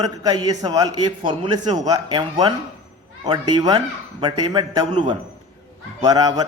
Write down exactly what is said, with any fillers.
work का ये सवाल एक फॉर्मूले से होगा, एम वन और डी वन बटे में डब्ल्यू वन बराबर